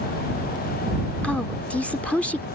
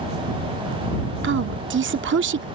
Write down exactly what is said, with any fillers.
Oh, do you suppose she